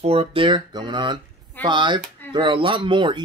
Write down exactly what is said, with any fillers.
Four up there, going on five. There are a lot more